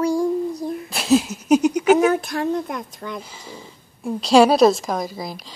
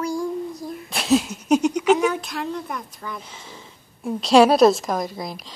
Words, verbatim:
I know Canada's red. And Canada's colored green.